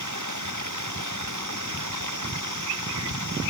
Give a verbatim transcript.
(no speech)